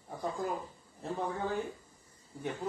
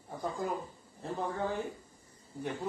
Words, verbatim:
ఆ తొక్కలో ఏం బతకాలి? ఇంకెప్పుడు